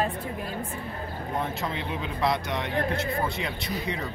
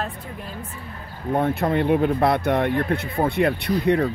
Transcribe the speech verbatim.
Last two games. Lauren, tell me a little bit about uh, your pitching performance. You had a two-hitter